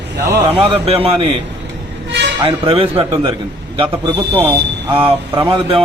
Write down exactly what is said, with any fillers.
ప్రమాద బీమాని ఆయన ప్రవేశపెట్టడం జరిగింది. గత ప్రభుత్వం ఆ ప్రమాద బీమా